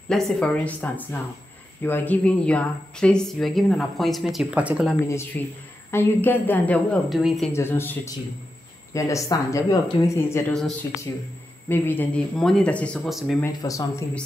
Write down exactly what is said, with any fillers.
Let's say, for instance, now you are giving your place, you are given an appointment to a particular ministry, and you get there and their way of doing things doesn't suit you. You understand? Their way of doing things that doesn't suit you. Maybe then the money that is supposed to be meant for something,